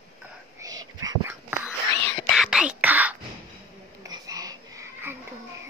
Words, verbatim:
Ipaprang ko yung tatay ko. Kasi andun